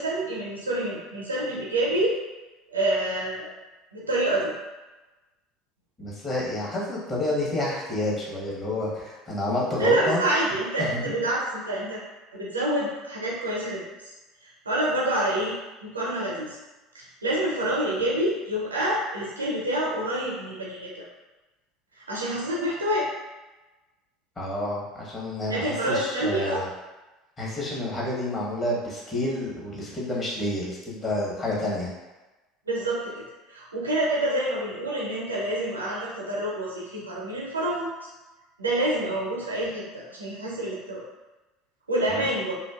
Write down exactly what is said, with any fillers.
مثال سوري من مثال من إيجابي آه بالطريقة دي. بس يعني حاسس الطريقة دي فيها احتيال شوية، اللي هو أنا عملت لا لا، بس غلطة. ده عادي، انت انت بالعكس، انت انت بتزود حاجات كويسة للناس. هقول لك برضو على ايه مقارنة لذيذة. لازم الفراغ الإيجابي يبقى السكيل بتاعه قريب من البني آدم عشان يحسسك باحتواء. اه، عشان ما لكن الفراغ احسش السلبي اه ما احسش ان الحاجة دي معمولة بسكيل، والسكيل ده مش ليا، السكيل ده حاجة تانية. بالظبط كده. وكده كده زي ما بنقول ان انت لازم يبقى عندك تدرج وظيفي هرمي للفراغات، ده لازم يبقى موجود في اي حتة عشان تحس بالاحتواء والامان برضه.